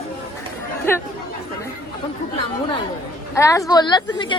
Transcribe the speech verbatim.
आपण खूप लांबून आलो. आज बोललात तुम्ही